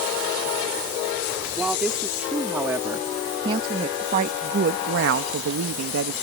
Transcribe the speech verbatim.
While this is true, however, cancer has quite good ground for believing that it